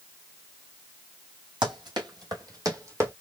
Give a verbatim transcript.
(no speech)